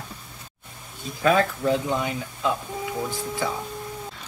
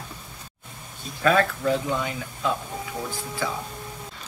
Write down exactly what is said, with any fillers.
Keep back, red line up towards the top.